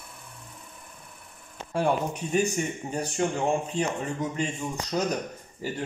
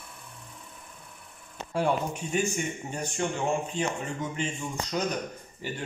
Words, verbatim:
Alors donc l'idée c'est bien sûr de remplir le gobelet d'eau chaude et de